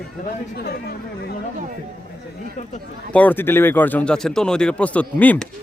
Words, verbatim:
পরবর্তী ডেলিভারি করার জন্য যাচ্ছেন তো, নদীকে প্রস্তুত। মিম